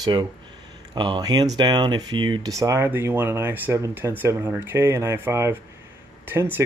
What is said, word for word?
So uh, hands down, if you decide that you want an i seven ten seven hundred K, an i five ten sixty